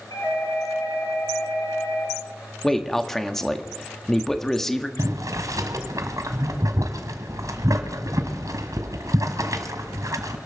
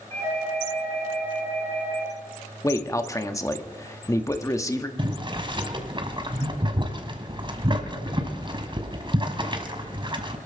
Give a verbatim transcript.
Wait, I'll translate. And he put the receiver.